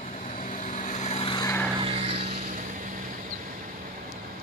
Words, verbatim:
(no speech)